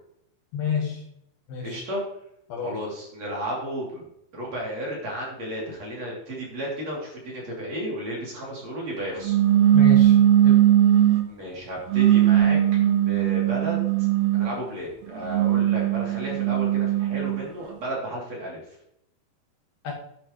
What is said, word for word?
ماشي ماشي. قشطة. خلاص. خلاص نلعبه ب- بربع قرد عن بلاد، خلينا نبتدي بلاد كده ونشوف الدنيا تبقى ايه، واللي يلبس خمس قرود يبقى يخسر. ماشي ابدأ. مش هبتدي معاك ببلد. هنلعبه بلاد، اقول لك بلد، خليها في الاول كده في الحلو منه، بلد بحرف الالف.